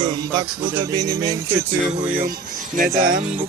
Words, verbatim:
Bak bu da benim en kötü huyum. Neden bu